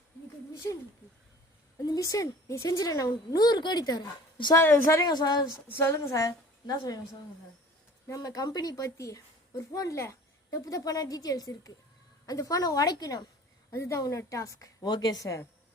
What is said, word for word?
இது மிஷன் அந்த மிஷன் நீ செஞ்சிட நான் நூறு கோடி தரேன் சார் சரிங்க சார் சொல்லுங்க சார் என்ன சொல்லுங்க சொல்லுங்க சார் நம்ம கம்பெனி பற்றி ஒரு ஃபோனில் தப்பு தப்பான டீட்டெயில்ஸ் இருக்குது அந்த ஃபோனை உடைக்கணும் அதுதான் உன்னோட டாஸ்க் ஓகே சார்